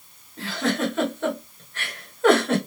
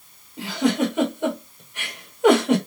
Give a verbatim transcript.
(no speech)